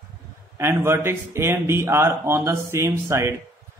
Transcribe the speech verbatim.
and vertex A and D are on the same side,